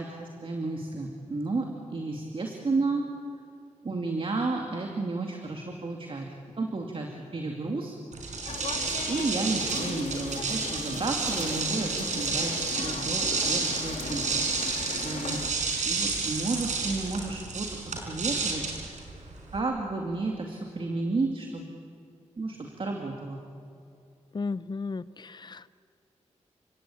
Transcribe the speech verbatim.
своим мыслям. Но и, естественно, у меня это не очень хорошо получается. Потом получается перегруз, и я ничего не делаю. Просто забрасываю, лежу, опять Может, ты мне можешь что-то посоветовать, как бы мне это все применить, чтобы, ну, чтобы это работало? Мгм.